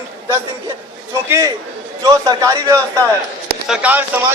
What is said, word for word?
दस दिन के, क्योंकि जो सरकारी व्यवस्था है, सरकार समाज